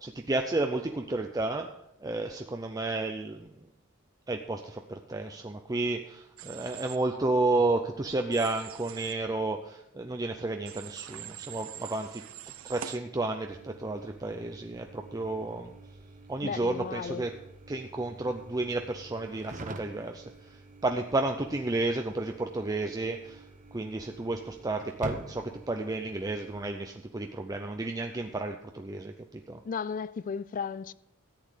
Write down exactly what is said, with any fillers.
Se ti piace la multiculturalità, eh, secondo me il- è il posto che fa per te, insomma, qui eh, è molto che tu sia bianco, nero, eh, non gliene frega niente a nessuno, siamo avanti trecento anni rispetto ad altri paesi, è proprio ogni Beh, meno giorno penso male. che, che incontro duemila persone di nazionalità diverse. Parli- parlano tutti inglese, compresi i portoghesi, quindi se tu vuoi spostarti, parli- so che tu parli bene l'inglese, tu non hai nessun tipo di problema, non devi neanche imparare il portoghese, capito? No, non è tipo in Francia.